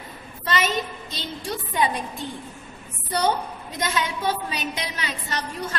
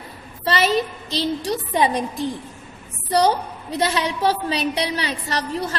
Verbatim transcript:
five into seventy. So with the help of mental maths, how you have